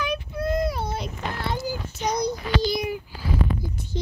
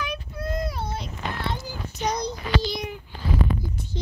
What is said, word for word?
Oh my gosh, it's so here.